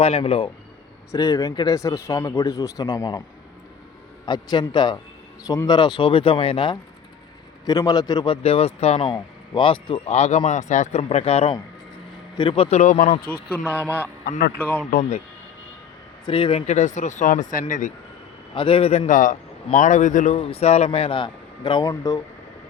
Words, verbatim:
పాలెంలో శ్రీ వెంకటేశ్వర స్వామి గుడి చూస్తున్నాం మనం. అత్యంత సుందర శోభితమైన తిరుమల తిరుపతి దేవస్థానం వాస్తు ఆగమ శాస్త్రం ప్రకారం తిరుపతిలో మనం చూస్తున్నామా అన్నట్లుగా ఉంటుంది శ్రీ వెంకటేశ్వర స్వామి సన్నిధి. అదేవిధంగా మాడవీధులు, విశాలమైన గ్రౌండు,